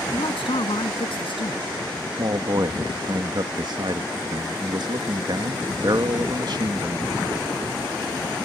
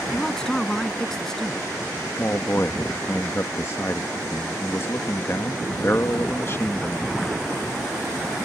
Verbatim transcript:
Small boy climbed up the side of the thing and was looking down at the barrel of a machine gun.